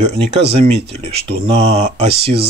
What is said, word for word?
Наверняка заметили, что на оси